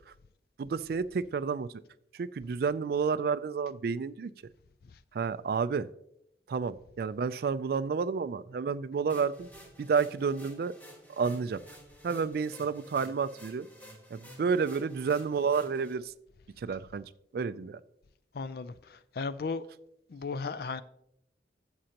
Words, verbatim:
Bu da seni tekrardan motive. Çünkü düzenli molalar verdiğin zaman beynin diyor ki ha abi tamam yani ben şu an bunu anlamadım ama hemen bir mola verdim. Bir dahaki döndüğümde anlayacağım. Hemen beyin sana bu talimat veriyor. Ya böyle böyle düzenli molalar verebilirsin bir kere Erkancığım. Öyle diyeyim yani. Anladım. Yani bu bu he- he-